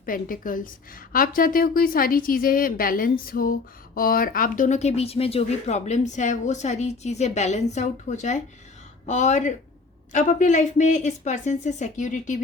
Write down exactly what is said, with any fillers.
pentacles, आप चाहते हो कोई सारी चीज़ें बैलेंस हो और आप दोनों के बीच में जो भी प्रॉब्लम्स है वो सारी चीज़ें बैलेंस आउट हो जाए, और आप अपने लाइफ में इस पर्सन से सिक्योरिटी भी